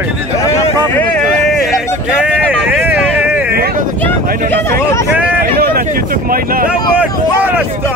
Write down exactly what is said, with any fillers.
I know that you took my life. That was